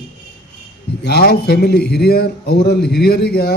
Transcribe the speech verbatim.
ಯಾವ ಫ್ಯಾಮಿಲಿ ಹಿರಿಯ ಅವರಲ್ಲಿ ಹಿರಿಯರಿಗೆ